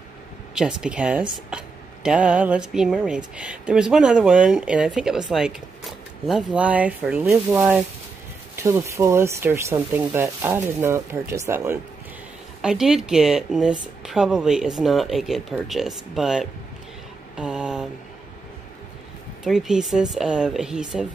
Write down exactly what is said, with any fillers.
just because. Duh, let's be mermaids. There was one other one, and I think it was like Love Life or Live Life to the Fullest or something, but I did not purchase that one. I did get, and this probably is not a good purchase, but uh, three pieces of adhesive